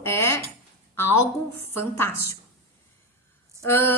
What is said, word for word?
é algo fantástico. Uh,